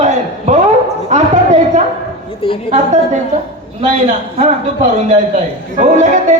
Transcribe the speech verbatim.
भाऊ आता द्यायचा आता द्यायचा नाही ना हा दुपारून द्यायचा आहे भाऊ लगेच